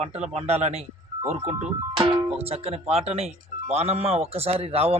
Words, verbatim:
పంటలు పండాలని కోరుకుంటూ ఒక చక్కని పాటని వానమ్మ ఒక్కసారి రావ